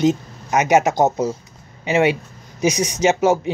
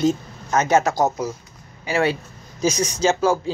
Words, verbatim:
Agatha couple. Anyway, this is Jeff Loeb.